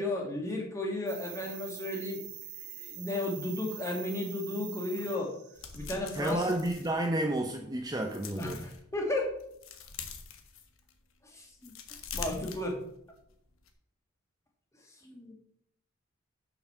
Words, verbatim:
Lir koyuyor, efendime söyleyeyim. Ne o duduk, Ermeni duduğu koyuyor. Bir tane Fransız... Be Thy Name olsun ilk şarkının oluyor. Mantıklı.